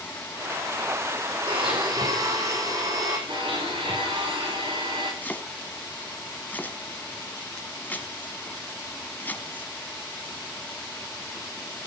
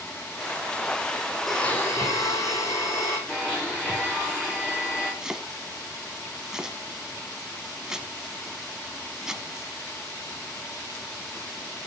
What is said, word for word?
(no speech)